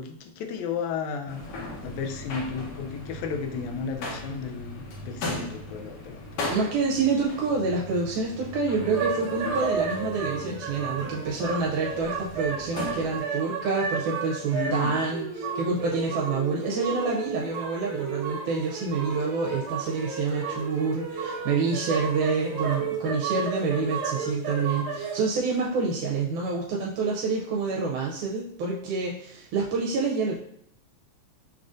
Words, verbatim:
¿Qué, qué te llevó a, a ver cine turco? ¿Qué, ¿Qué fue lo que te llamó la atención del, del cine turco? De los, de los... Más que del cine turco, de las producciones turcas, yo creo que fue culpa de la misma televisión chilena, porque empezaron a traer todas estas producciones que eran turcas, por ejemplo El Sultán, ¿Qué culpa tiene Fatmagul? Esa yo no la vi, la vio mi abuela, pero realmente yo sí me vi luego esta serie que se llama Çukur, me vi Yerde, bueno, con Yerde me vi Medcezir también. Son series más policiales, no me gustan tanto las series como de romance, porque las policiales ya